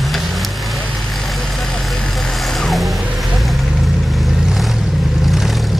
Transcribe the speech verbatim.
(no speech)